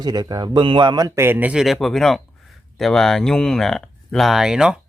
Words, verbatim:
สิได้ก็เบิ่งว่ามันเป็นได้สิได้พ่อพี่น้องแต่ว่ายุงน่ะหลายเนาะ